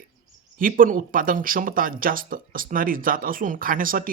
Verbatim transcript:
ही पण उत्पादन क्षमता जास्त असणारी जात असून खाण्यासाठी